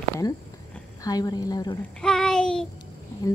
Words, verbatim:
Hi പറയൂ എല്ലാവരോടും. Hi.